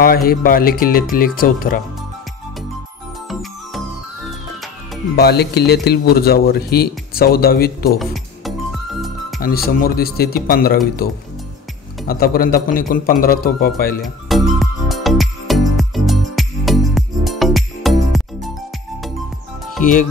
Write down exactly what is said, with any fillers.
हा आहे बालेकिल्ल्यातील एक चौथरा। बालेकिल्ल्यातील बुरुजावर ही चौदावी तोफ आणि समोर दिसते ती पंधरावी तोफ। आतापर्यंत आपण एकूण पंधरा तोफा पाहिल्या। ही एक